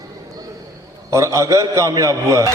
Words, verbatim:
और अगर कामयाब हुआ